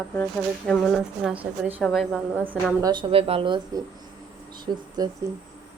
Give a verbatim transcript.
আপনারা সবাই কেমন আছেন? আশা করি সবাই ভালো আছেন। আমরাও সবাই ভালো আছি, সুস্থ আছি।